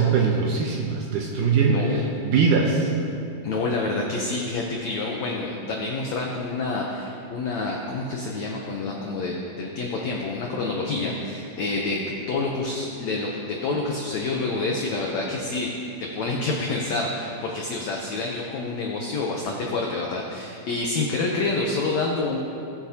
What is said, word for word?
Peligrosísimas, destruyen no. vidas. No, la verdad que sí, fíjate que yo, bueno, también mostraban como una, una, ¿cómo que se llama cuando dan como de, de tiempo a tiempo? Una cronología eh, de, todo lo, de, lo, de todo lo que sucedió luego de eso, y la verdad que sí, te ponen que pensar, porque sí, o sea, sí dañó como un negocio bastante fuerte, ¿verdad? Y sin querer creerlo, solo dando